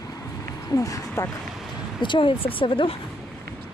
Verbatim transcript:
Ну, так, до чого я це все веду?